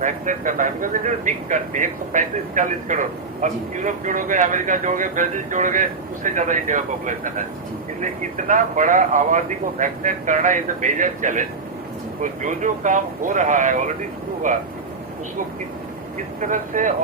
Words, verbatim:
Vaccinate करना है, because it is big country, एक सौ पैंतीस चालीस करोड़, और यूरोप जोड़ोगे, अमेरिका जोड़ोगे, ब्राजील जोड़ोगे, उससे ज्यादा इंडिया का पॉपुलेशन है, इसलिए इतना बड़ा आबादी को वैक्सीनेट करना इज अ मेजर चैलेंज। तो जो जो काम हो रहा है ऑलरेडी शुरू हुआ, उसको किस किस तरह से